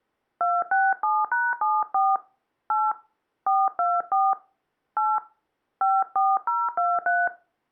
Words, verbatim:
(no speech)